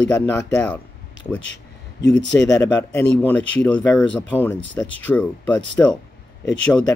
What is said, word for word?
got knocked out, which you could say that about any one of Chito Vera's opponents. That's true. But still, it showed that